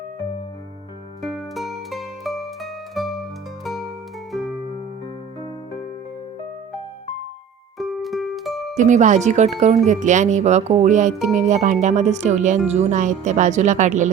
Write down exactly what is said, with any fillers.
ती मी भाजी कट करून घेतली आणि बघा कोवळी आहेत ती मी त्या भांड्यामध्येच ठेवली आणि जून आहेत त्या बाजूला काढलेले